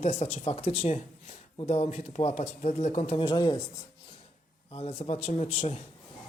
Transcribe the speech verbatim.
testa, czy faktycznie udało mi się tu połapać. Wedle kątomierza jest, ale zobaczymy, czy